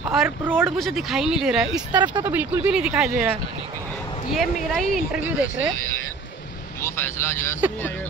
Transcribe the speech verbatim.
और रोड मुझे दिखाई नहीं दे रहा है, इस तरफ का तो बिल्कुल भी नहीं दिखाई दे रहा है। ये मेरा ही इंटरव्यू देख रहे हैं। वो फैसला जो है